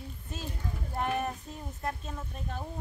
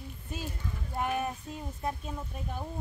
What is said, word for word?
Sí, así buscar quién lo traiga uno.